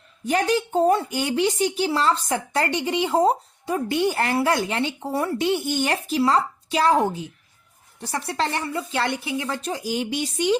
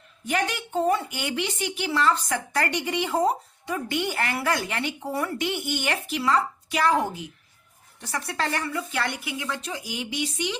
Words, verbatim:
यदि कोण A B C की माप सत्तर डिग्री हो तो डी एंगल यानी कोण डी ई एफ की माप क्या होगी? तो सबसे पहले हम लोग क्या लिखेंगे बच्चों? A B C